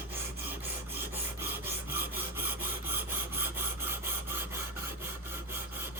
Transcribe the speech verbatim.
(no speech)